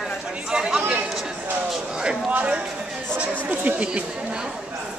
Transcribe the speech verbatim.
Water.